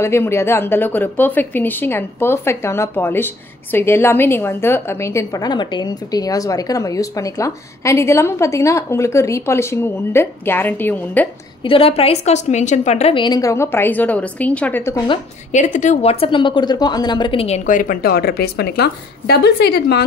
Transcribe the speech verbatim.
சொல்லவே முடியாது அந்த அளவுக்கு ஒரு perfect finishing and பெர்ஃபெக்டான polish. So இது எல்லாமே நீங்கள் வந்து மெயின்டைன் பண்ணால் நம்ம டென் ஃபிஃப்டீன் இயர்ஸ் வரைக்கும் நம்ம யூஸ் பண்ணிக்கலாம். அண்ட் இது எல்லாமே பார்த்தீங்கன்னா உங்களுக்கு ரீபாலிஷிங்கும் உண்டு, கேரண்டியும் உண்டு. இதோட ப்ரைஸ் காஸ்ட் மென்ஷன் பண்ணுறேன். வேணுங்கிறவங்க ப்ரைஸோட ஒரு ஸ்க்ரீன்ஷாட் எடுத்துக்கோங்க. எடுத்துட்டு வாட்ஸ்அப் நம்பர் கொடுத்துருக்கோம், அந்த நம்பருக்கு நீங்கள் என்கொயரி பண்ணிட்டு ஆர்டர் பிளேஸ் பண்ணிக்கலாம். Double sided